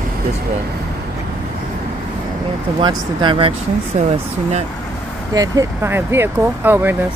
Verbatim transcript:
this way. We have to watch the directions so as to not get hit by a vehicle. Oh, we're in the